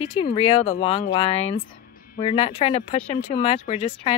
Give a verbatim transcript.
Teaching Rio the long lines. We're not trying to push him too much. We're just trying